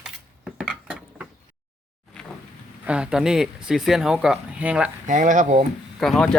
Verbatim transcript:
อ่าตอนนี้ซีเซียนเขาก็แห้งละแห้งแล้วครับผมก็เขาจะ